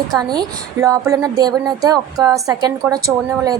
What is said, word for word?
కానీ లోపల ఉన్న దేవుడిని అయితే ఒక్క సెకండ్ కూడా చూడనివ్వలేదు.